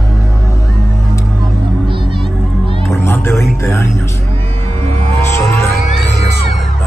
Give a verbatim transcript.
Por más de veinte años, el sol y las estrellas sobre el